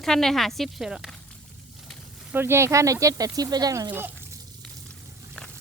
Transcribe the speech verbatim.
ขั้นในหาสิบเสียแล้วรถใหญ่ขั้นในเจ็ดแปดสิบไปจังหนึ่งบ่